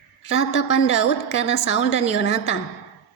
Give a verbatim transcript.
Ratapan Daud karena Saul dan Yonatan.